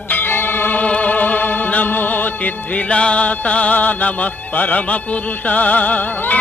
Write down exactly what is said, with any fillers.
నమో చిద్విలాస నమః పరమ పురుష